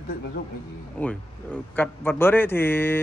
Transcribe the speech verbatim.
Tự vật dụng cái gì? Ui, cặt vật bớt ấy thì